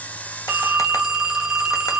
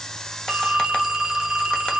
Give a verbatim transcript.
(no speech)